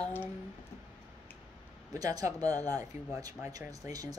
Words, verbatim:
Um, which I talk about a lot if you watch my translations.